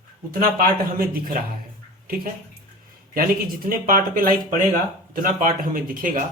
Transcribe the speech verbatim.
उतना पार्ट हमें दिख रहा है, ठीक है। यानी कि जितने पार्ट पे लाइट पड़ेगा उतना पार्ट हमें दिखेगा।